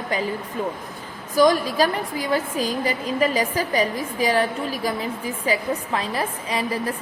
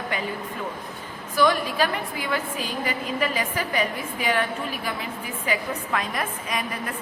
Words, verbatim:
pelvic floor. So ligaments, we were saying that in the lesser pelvis there are two ligaments, the sacrospinous and then the